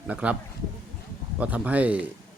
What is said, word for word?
นะครับก็ทำให้